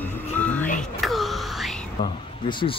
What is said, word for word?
Oh my god. Oh, this is